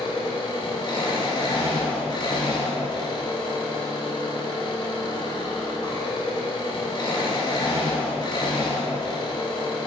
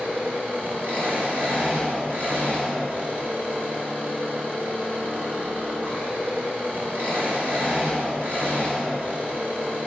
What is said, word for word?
(no speech)